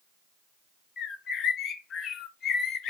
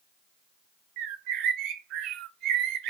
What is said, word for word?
(no speech)